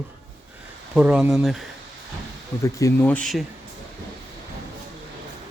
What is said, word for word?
поранених. Отакі ноші.